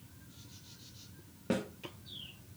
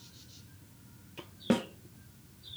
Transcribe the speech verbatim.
(no speech)